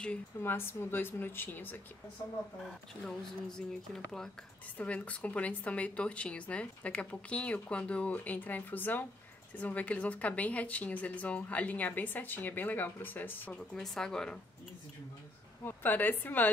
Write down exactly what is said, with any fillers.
de no máximo dois minutinhos aqui. É só matar. Deixa eu dar um zoomzinho aqui na placa. Vocês estão vendo que os componentes estão meio tortinhos, né? Daqui a pouquinho, quando entrar em fusão, vocês vão ver que eles vão ficar bem retinhos. Eles vão alinhar bem certinho. É bem legal o processo. Ó, vou começar agora, ó. Easy demais. Ó, parece mágico.